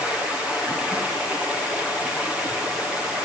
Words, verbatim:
(no speech)